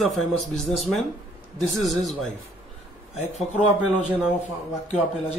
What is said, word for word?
A famous businessman. This is his wife. એક ફકરો આપેલો છે, નામ વાક્યો આપેલા છે.